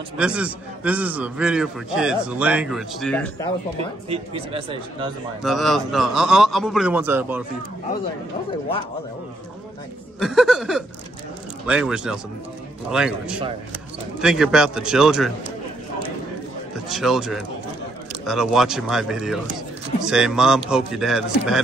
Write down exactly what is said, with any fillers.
This is this is a video for kids. The language, dude. That, that was from mine. Piece of S H. No, that was mine. No, that was no. I, I'm opening the ones that I bought for you. I was like, I was like, wow. I was like, oh, nice. Language, Nelson. Language. Sorry. Sorry. Think about the children. The children that are watching my videos. Say, Mom, poke your dad. It's bad